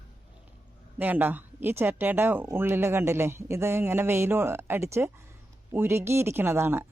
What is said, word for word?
ഇത് കണ്ടോ, ഈ ചിരട്ടയുടെ ഉള്ളിൽ കണ്ടില്ലേ, ഇത് ഇങ്ങനെ വെയിൽ അടിച്ച് ഉരുകിയിരിക്കണതാണ്.